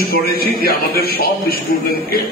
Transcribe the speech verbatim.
করেছি যে আমাদের সব স্টুডেন্টকে